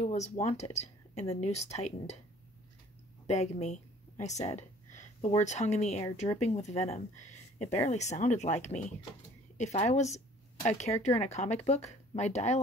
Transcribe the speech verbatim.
He was wanted, and the noose tightened. "Beg me," I said. The words hung in the air, dripping with venom. It barely sounded like me. If I was a character in a comic book, my dialogue